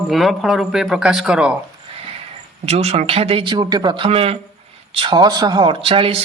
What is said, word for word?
गुणफल रूपे प्रकाश कर। जो संख्या देइछि गोटे प्रथमे छह सौ अड़तालीस